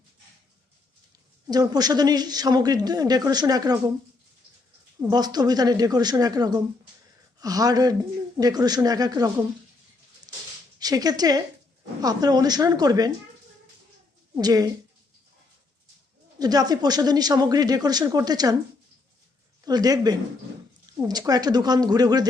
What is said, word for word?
যেমন প্রসাধনী সামগ্রীর ডেকোরেশন একরকম, বস্ত্রবিতানের ডেকোরেশন একরকম, হার্ডওয়্যার ডেকোরেশন এক এক রকম। সেক্ষেত্রে আপনারা অনুসরণ করবেন যে যদি আপনি প্রসাধনী সামগ্রী ডেকোরেশন করতে চান তাহলে দেখবেন কয়েকটা দোকান ঘুরে ঘুরে